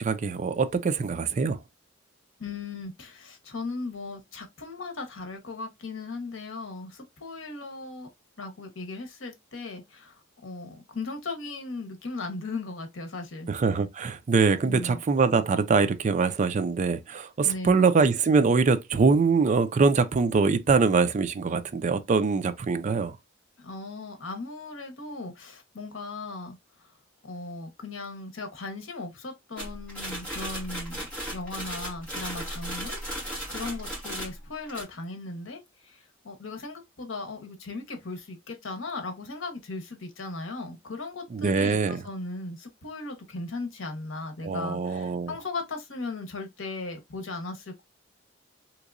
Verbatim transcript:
솔직하게 어 어떻게 생각하세요? 음. 저는 뭐 작품마다 다를 것 같기는 한데요. 스포일러라고 얘기를 했을 때 어 긍정적인 느낌은 안 드는 것 같아요 사실. 네. 근데 어 "작품마다 다르다." 이렇게 말씀하셨는데 어 네. 스포일러가 있으면 오히려 좋은 어 그런 작품도 있다는 말씀이신 것 같은데 어떤 작품인가요? 어 아무래도 뭔가 어 그냥 제가 관심 없었던 그런 영화나 드라마 장르 그런 것들에 스포일러를 당했는데 어 '내가 생각보다 어 이거 재밌게 볼 수 있겠잖아.'라고 생각이 들 수도 있잖아요. 그런 것들에 네. 있어서는 '스포일러도 괜찮지 않나. 내가 어. 평소 같았으면은 절대 보지 않았을